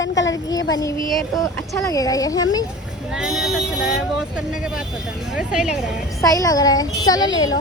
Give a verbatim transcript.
Colour की ये बनी हुई है तो अच्छा लगेगा ये हमें। नहीं नहीं अच्छा लग रहा है, बहुत करने के बाद पता नहीं सही लग रहा है। सही लग रहा है, चलो ले लो।